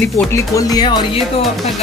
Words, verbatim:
पोटली खोल दी है और ये तो अपना